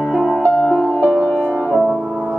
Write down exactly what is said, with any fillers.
(no speech)